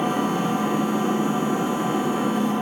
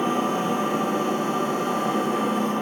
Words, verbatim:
(no speech)